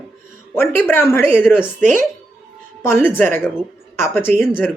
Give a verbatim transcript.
ఒంటి బ్రాహ్మడు ఎదురొస్తే పనులు జరగవు, అపచయం జరుగు